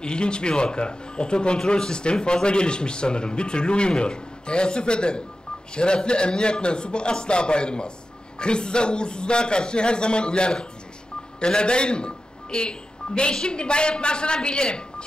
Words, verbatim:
İlginç bir vaka. Otokontrol sistemi fazla gelişmiş sanırım. Bir türlü uyumuyor. Teessüf ederim. Şerefli emniyet mensubu asla bayılmaz. Hırsıza, uğursuzluğa karşı her zaman uyanık durur. Öyle değil mi? Ee, ben şimdi bayıltmasını bilirim.